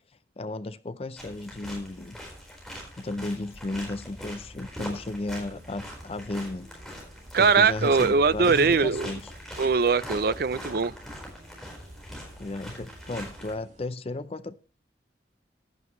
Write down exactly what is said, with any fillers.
É uma das poucas séries de e também de filmes assim que eu, che- que eu não cheguei a, a, a ver muito, porque já Caraca, eu, recebi eu várias adorei o, indicações. o Loki. O Loki é muito bom. Já, rece- pronto, tu é a terceira ou quarta,